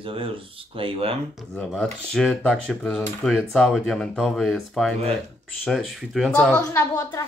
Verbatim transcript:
Widzowie, już skleiłem. Zobaczcie, tak się prezentuje cały diamentowy, jest fajny, prześwitujący. Bo można było trafić